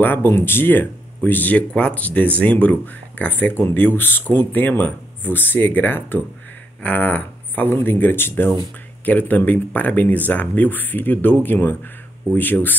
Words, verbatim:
Olá, bom dia! Hoje, dia quatro de dezembro, Café com Deus com o tema Você é grato? Ah, falando em gratidão, quero também parabenizar meu filho Dougman. Hoje é o